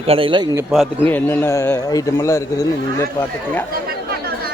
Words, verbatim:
கடையில் இங்கே பார்த்துக்குங்க என்னென்ன ஐட்டமெல்லாம் இருக்குதுன்னு நீங்களே பார்த்துக்குங்க.